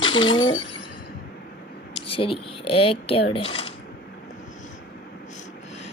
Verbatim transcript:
ശരി, ഏക്കെ എവിടെ?